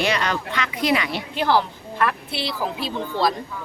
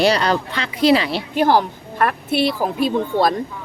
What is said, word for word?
เนี่ยพักที่ไหนพี่หอมพักที่ของพี่บุญขวน